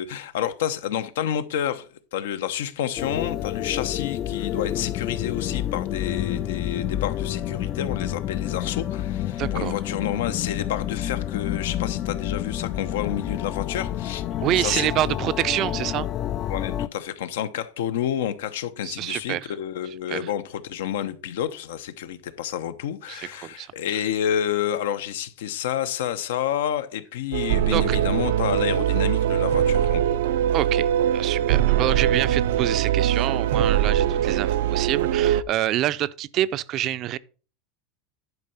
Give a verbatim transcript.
Alors, t'as, donc, tu as le moteur, tu as la suspension, tu as le châssis qui doit être sécurisé aussi par des, des, des barres de sécurité, on les appelle les arceaux. Pour la D'accord. voiture normale, c'est les barres de fer que, je sais pas si tu as déjà vu ça, qu'on voit au milieu de la voiture. Oui, Ça, c'est les c'est barres de protection, c'est ça? on est tout à fait comme ça, en cas de tonneau, en cas de choc, ainsi C'est de suite. super, Euh, super, bon, on protège au moins le pilote, parce que la sécurité passe avant tout. c'est cool ça. Et euh, alors, j'ai cité ça, ça, ça, et puis, bien Donc, évidemment, tu as l'aérodynamique de la voiture. ok, ah, super. Donc j'ai bien fait de poser ces questions, au moins là j'ai toutes les infos possibles. Euh, là je dois te quitter parce que j'ai une réunion